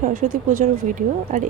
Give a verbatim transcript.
সরস্বতী পুজোর ভিডিও। আর